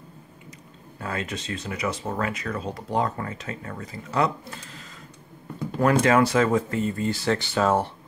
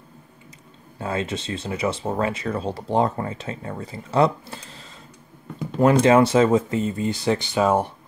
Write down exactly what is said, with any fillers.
Now I just use an adjustable wrench here to hold the block when I tighten everything up. One downside with the V six style